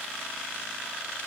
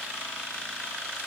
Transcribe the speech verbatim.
(no speech)